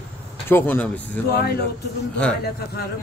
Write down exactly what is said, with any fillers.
Çok önemli sizin Duayla amiler. Otururum, duayla kalkarım.